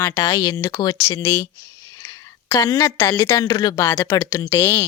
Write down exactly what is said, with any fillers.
మాట ఎందుకు వచ్చింది? కన్న తల్లిదండ్రులు బాధపడుతుంటే